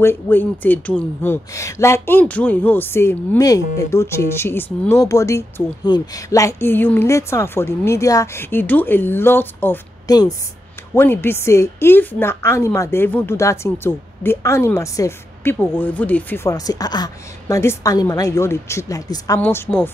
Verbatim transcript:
we we into doing home. Like in doing home say May Edochie, she is nobody to him. Like he humiliate her for the media. He do a lot of things. When he be say if na animal they even do that into the animal self, people will even they feel for and say ah ah now this animal now you all they treat like this. How much more